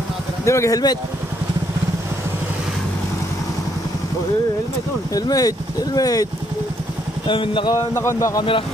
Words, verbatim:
Hindi mag-helmet. Oh, helmet, tol. Helmet, helmet. Um, naka, naka ba camera?